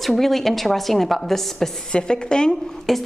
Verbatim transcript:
What's really interesting about this specific thing is